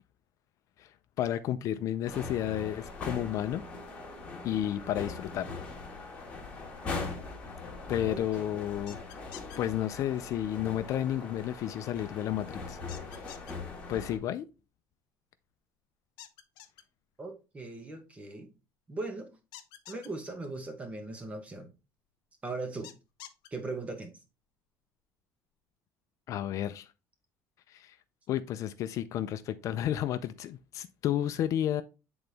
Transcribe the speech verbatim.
para cumplir mis necesidades como humano y para disfrutar. Pero, pues no sé si no me trae ningún beneficio salir de la Matrix. Pues sigo ahí. Ok, ok. Bueno, me gusta, me gusta también, es una opción. Ahora tú, ¿qué pregunta tienes? A ver. Uy, pues es que sí, con respecto a lo de la Matrix, ¿tú serías